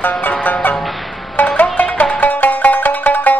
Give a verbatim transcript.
(no speech)